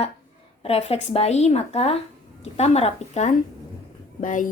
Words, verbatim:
refleks bayi, maka kita merapikan bayi.